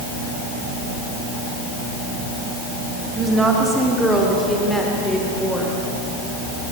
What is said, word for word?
It was not the same girl that he had met the day before.